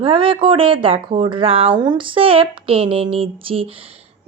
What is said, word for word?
এভাবে করে দেখো রাউন্ড শেপ টেনে নিচ্ছি।